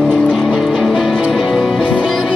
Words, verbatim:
(no speech)